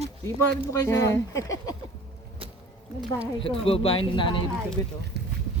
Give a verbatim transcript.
Sige pa, dito kayo sa... Nagbahay ko. Ito ba bahay ni Nanay Elizabeth, oh.